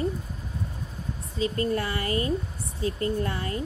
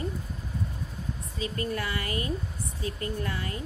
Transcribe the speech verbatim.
sleeping line, sleeping line,